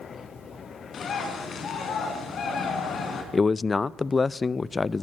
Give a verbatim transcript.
It was not the blessing which I desired.